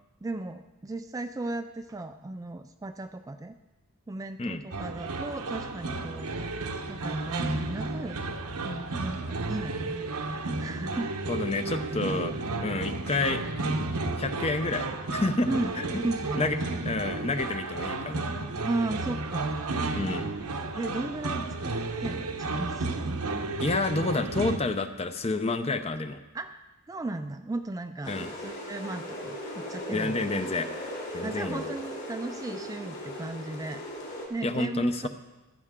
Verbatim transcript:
でも実際そうやってさ、あのスパチャとかでコメントとかだと、確かにこうだから仲良く、うん、いいね。そうだね、ちょっと、うん、一回ひゃくえんぐらい投げ、うん、投げてみてもいいかも。ああ、そっか。うん。え、どんぐらい使ってる？いやー、どこだろう、トータルだったら数万くらいかな、でも。あ、そうなんだ。もっとなんか、うん、数万とか買っちゃってる。いや、全然全然。あ、じゃあ本当に楽しい趣味って感じで。ね、いや、本当にそう。